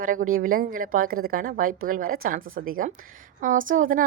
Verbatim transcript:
வரக்கூடிய விலங்குகளை பார்க்குறதுக்கான வாய்ப்புகள் வர சான்சஸ் அதிகம். ஸோ அதனால்